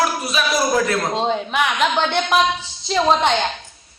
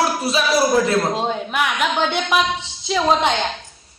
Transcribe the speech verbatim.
तुझा करू बर्थडे मग. होय माझा बर्थडे पाच शेवट आहे.